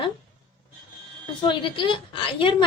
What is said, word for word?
so இதுக்கு higher